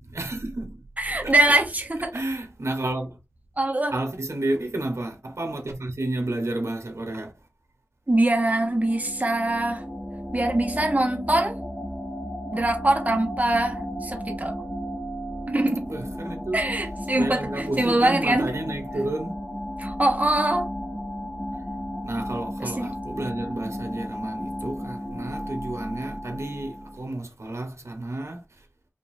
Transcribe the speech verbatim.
Udah lanjut. Nah kalau Alfi sendiri kenapa? Apa motivasinya belajar bahasa Korea? Biar bisa biar bisa nonton drakor tanpa subtitle. Kan itu simpel simpel banget kan? Matanya naik turun. Oh oh. Nah kalau kalau aku belajar bahasa Jerman itu karena tujuannya tadi aku mau sekolah ke sana